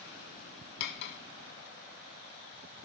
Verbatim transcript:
(no speech)